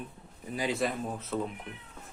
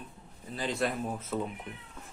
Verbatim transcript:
нарізаємо соломкою.